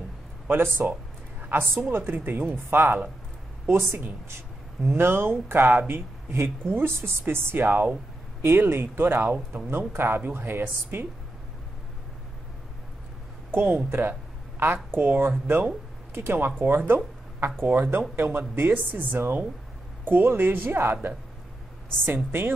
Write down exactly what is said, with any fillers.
Olha só, a súmula trinta e um fala o seguinte: não cabe recurso especial eleitoral, então não cabe o R E S P, contra acórdão. O que, que é um acórdão? Acórdão é uma decisão colegiada. Sentença